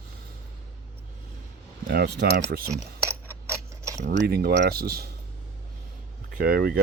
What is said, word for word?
Now it's time for some some reading glasses. Okay, we got